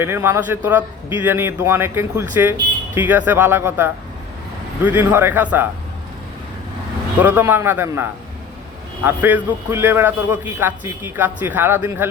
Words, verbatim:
ফেনীর মানুষের তোরা বিরিয়ানি দোকান একদিন খুলছে, ঠিক আছে, ভালো কথা, দুই দিন হরে খাসা, তোরা তো মাগনা দেন না। আর ফেসবুক খুললে বেড়া তোর কি কাচ্ছি কি কাচ্ছি সারাদিন খালি